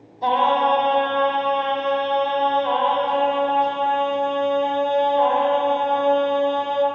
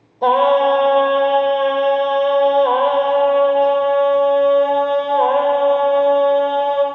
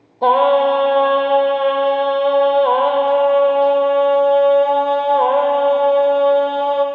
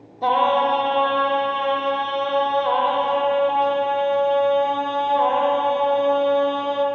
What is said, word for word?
(no speech)